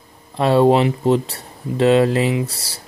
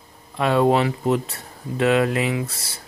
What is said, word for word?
I won't put the links